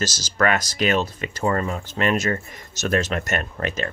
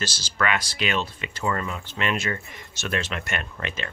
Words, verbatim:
This is brass scaled Victorinox Manager. So there's my pen right there.